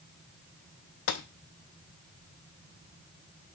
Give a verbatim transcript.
(no speech)